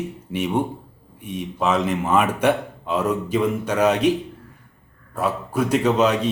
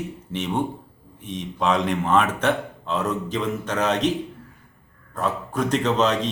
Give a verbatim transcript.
ನೀವು ಈ ಪಾಲನೆ ಮಾಡ್ತಾ ಆರೋಗ್ಯವಂತರಾಗಿ ಪ್ರಾಕೃತಿಕವಾಗಿ